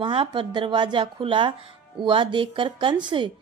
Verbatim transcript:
वहां पर दरवाजा खुला हुआ देखकर कंस